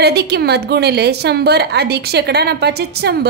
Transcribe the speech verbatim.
खरेदी किंमत गुणिले शंभर अधिक शेकडा नफाचे शंभर